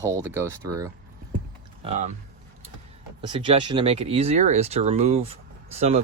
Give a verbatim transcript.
hole that goes through. Um, the suggestion to make it easier is to remove some of